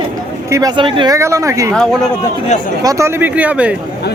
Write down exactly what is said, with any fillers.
কি বেচা বিক্রি হয়ে গেল নাকি? কত হলে বিক্রি হবে?